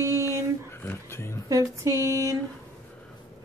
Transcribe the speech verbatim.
fifteen, fifteen,